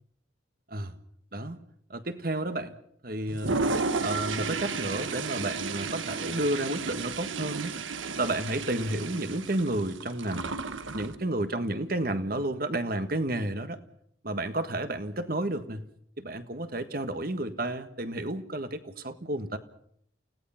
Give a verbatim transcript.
À, đó, ờ, tiếp theo đó bạn, thì, ờ, ờ, một cái cách nữa để mà bạn, ờ, có thể đưa ra quyết định nó tốt hơn á, là bạn hãy tìm hiểu những cái người trong ngành, những cái người trong những cái ngành đó luôn đó, đang làm cái nghề đó đó, mà bạn có thể bạn kết nối được nè, thì bạn cũng có thể trao đổi với người ta, tìm hiểu coi là cái cuộc sống của người ta.